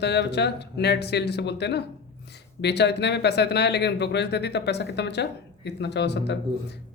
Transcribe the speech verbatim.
था बच्चा, net cell जिसे बोलते हैं ना, बेचा इतने में, पैसा इतना है, लेकिन ब्रोकरेज दे दी तब पैसा कितना बचा, इतना चौदह सत्तर